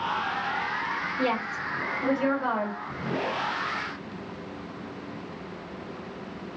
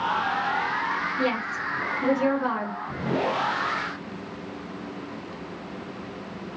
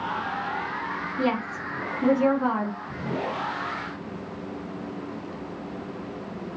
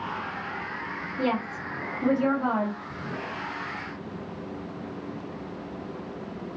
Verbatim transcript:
Yes, with your guard.